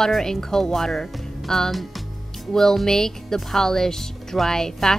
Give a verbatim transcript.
water and cold water um, will make the polish dry faster.